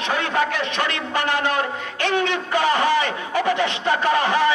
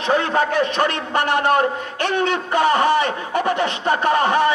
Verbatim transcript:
শরীফাকে শরীফ বানানোর ইঙ্গিত করা হয়, অপচেষ্টা করা হয়।